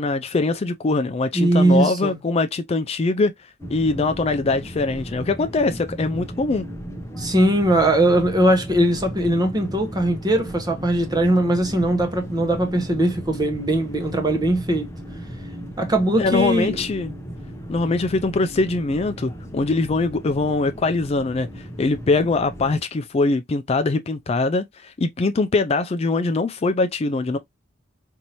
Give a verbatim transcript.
na diferença de cor, né? Uma tinta Isso. nova com uma tinta antiga e dá uma tonalidade diferente, né? O que acontece, é, é muito comum. Sim, eu, eu acho que ele, só, ele não pintou o carro inteiro, foi só a parte de trás, mas assim, não dá pra, não dá pra perceber, ficou bem, bem, bem, um trabalho bem feito. Acabou é, que... Normalmente, normalmente é feito um procedimento onde eles vão, vão equalizando, né? Ele pega a parte que foi pintada, repintada, e pinta um pedaço de onde não foi batido, onde não